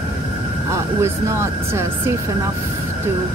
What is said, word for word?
uh, was not uh, safe enough to